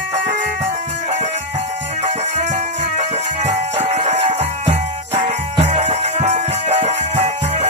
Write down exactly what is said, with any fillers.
(no speech)